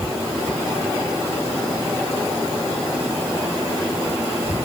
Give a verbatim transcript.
(no speech)